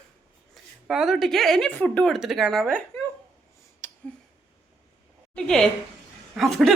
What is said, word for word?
പാതുട്ടിക്ക് ഇനി ഫുഡ് കൊടുത്തിട്ട് കാണാവേ. കുട്ടിക്കേ അവിടെ